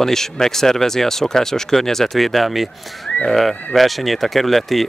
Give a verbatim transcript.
is megszervezi a szokásos környezetvédelmi versenyét a kerületi